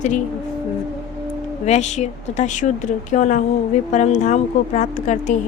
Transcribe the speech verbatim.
स्त्री, वैश्य तथा शूद्र क्यों न हो, वे परम धाम को प्राप्त करते हैं।